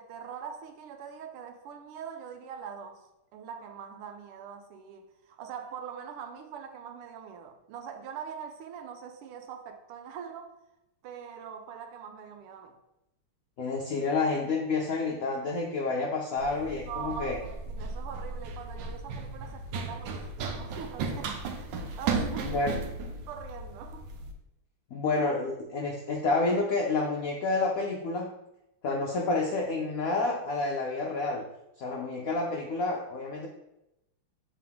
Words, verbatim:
terror así que yo te diga que de full miedo, yo diría la dos. Es la que más da miedo así. O sea, por lo menos a mí fue la que más me dio miedo. No sé, yo la vi en el cine, no sé si eso afectó en algo, pero fue la que más me dio miedo a mí. En el cine la gente empieza a gritar antes de que vaya a pasar algo y es como No, que, eso es horrible. Cuando yo vi esa película se fue la bueno, corriendo. bueno, en es- estaba viendo que la muñeca de la película, o sea, no se parece en nada a la de la vida real. O sea, la muñeca de la película, obviamente,